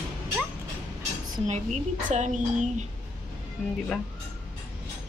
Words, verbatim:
So, my baby tummy. Hmm, diba?